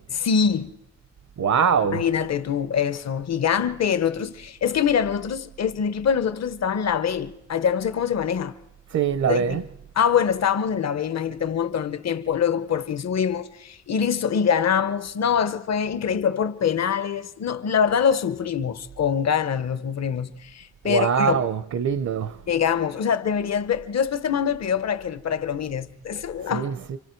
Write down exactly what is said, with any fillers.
Sí, Wow. imagínate tú eso, gigante. Nosotros, es que mira, nosotros, es- el equipo de nosotros estaba en la B, allá no sé cómo se maneja. Sí, la De ve. que- ah, bueno, estábamos en la B, imagínate un montón de tiempo, luego por fin subimos y listo, y ganamos. No, eso fue increíble, fue por penales. No, la verdad lo sufrimos, con ganas lo sufrimos. Pero bueno, Wow, qué lindo. llegamos. O sea, deberías ver, yo después te mando el video para que, para que lo mires. Es una, Sí, sí.